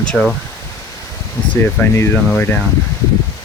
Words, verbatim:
show and see if I need it on the way down.